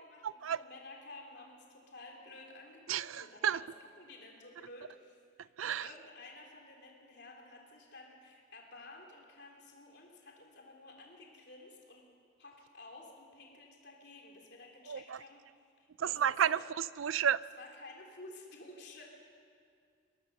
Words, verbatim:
Oh Gott. Männer kamen, haben uns total blöd angeguckt. Was gucken die denn so blöd? Irgendeiner von den netten Herren hat sich dann erbarmt und kam zu uns, hat uns aber nur angegrinst und packt aus und pinkelt dagegen, bis wir dann gecheckt oh haben. Das war keine Fußdusche. Das war keine Fußdusche.